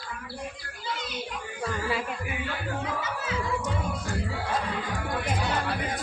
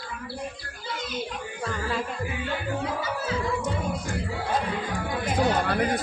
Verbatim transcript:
నాకు